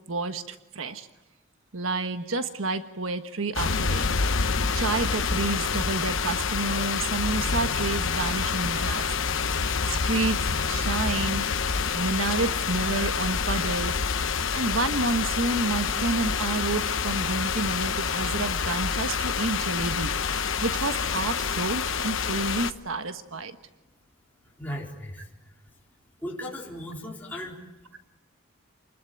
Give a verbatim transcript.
washed fresh, like just like poetry after rain. Chai tokeries double their customers, samosa trays vanish in minutes, streets shine, minarets mirror on puddles, and one monsoon, my friend and I rode from Gomti Nagar to Hazratganj just to eat jalebi, which was half full and fully satisfied. Nice, nice. Kolkata's monsoons are